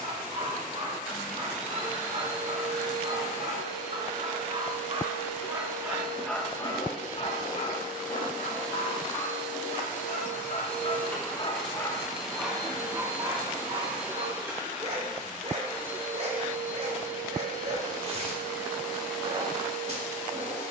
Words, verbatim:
(no speech)